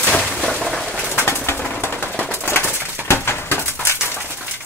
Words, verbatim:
(no speech)